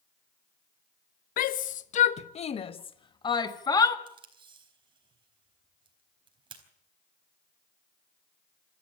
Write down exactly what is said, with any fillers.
Mister Penis, I found